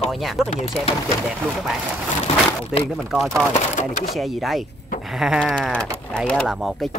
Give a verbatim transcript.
coi nha, rất là nhiều xe công trình đẹp luôn các bạn. Đầu tiên để mình coi coi đây là chiếc xe gì đây. À, đây là một cái